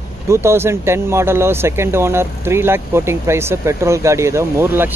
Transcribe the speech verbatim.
Two thousand ten model, second owner, three lac quoting price. Petrol ಗಾಡಿ ಇದು. ಮೂರು ಲಕ್ಷ